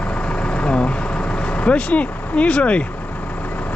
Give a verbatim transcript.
O. Weź ni niżej.